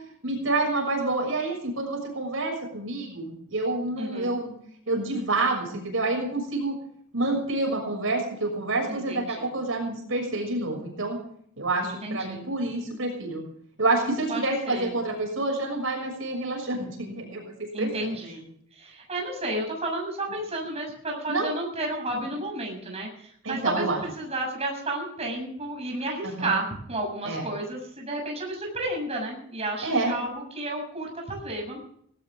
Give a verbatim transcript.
Me traz uma paz boa. E aí, assim, quando você conversa comigo, eu não Uhum. eu eu divago, você entendeu? Aí eu não consigo manter uma conversa, porque eu converso com você, daqui a Entendi. pouco eu já me dispersei de novo. Então, eu acho que pra mim, Entendi. por isso, prefiro. Eu acho que se eu Pode tiver que fazer ser. com outra pessoa, já não vai mais ser relaxante, entendeu? Vai ser estressante. Entendi. É, não sei, eu tô falando só pensando mesmo pelo fato de eu Não não ter um hobby no momento, né. Mas Então, talvez eu eu acho precisasse gastar um tempo e me Aham. arriscar com algumas É. coisas e de repente eu me surpreenda, né. E ache É. algo que eu curta fazer, vamo